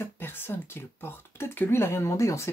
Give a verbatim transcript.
cette personne qui le porte. Peut-être que lui, il n'a rien demandé, on sait